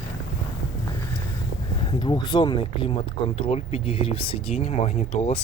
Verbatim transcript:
Двохзонний клімат-контроль, підігрів сидінь, магнітола